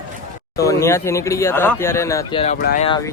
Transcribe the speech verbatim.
તો ત્યાંથી નીકળી ગયા હતા અત્યારે ને અત્યારે આપણે અહીંયા આવી